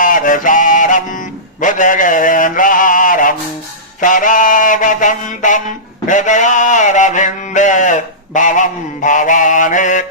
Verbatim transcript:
सारसारं भुजगेन्द्रहारं सदा वसन्तं हृदयारविन्दे भवं भवानि